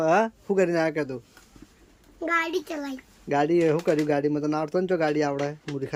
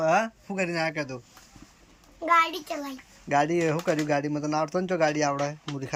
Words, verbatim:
હા શું કરીને આવ્યા કે તું ગાડી ચલાવી ગાડી શું કર્યું ગાડીમાં તને આવડતો ને તો ગાડી આવડે મૂર્ખા